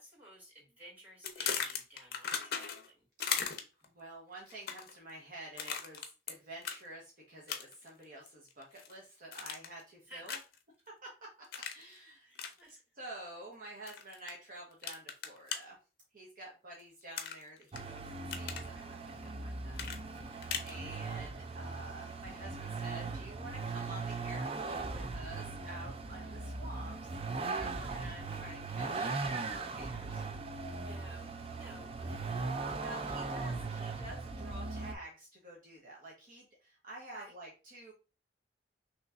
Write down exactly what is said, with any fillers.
What's the most adventurous thing you've done while traveling? Well, one thing comes to my head, and it was adventurous because it was somebody else's bucket list that I had to fill. So, my husband and I traveled down to Florida. He's got buddies down there that he goes to see, so I went to them. And uh, my husband said, do you want to come on the airboat with us out on the swamps? And I'm trying to get alligators. No, no. Well, he does, he does draw tags to go do that. Like, he, I have like two